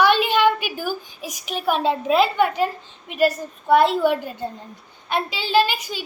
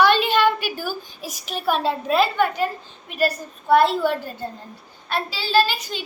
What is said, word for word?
All you have to do is click on that red button with the subscribe word written. Until the next video.